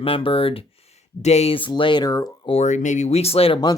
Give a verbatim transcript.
remembered days later, or maybe weeks later, months